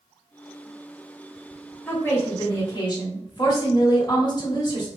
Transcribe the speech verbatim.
How great had been the occasion, forcing Lily almost to lose her